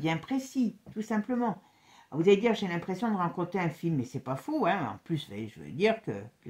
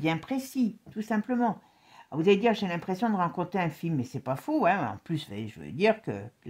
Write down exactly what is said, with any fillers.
bien précis, tout simplement. Vous allez dire, j'ai l'impression de rencontrer un film, mais c'est pas faux, hein. En plus, je veux dire que